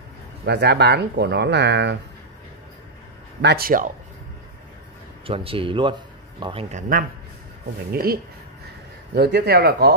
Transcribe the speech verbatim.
Và giá bán của nó là ba triệu. Chuẩn chỉ luôn, bảo hành cả năm, không phải nghĩ. Rồi tiếp theo là có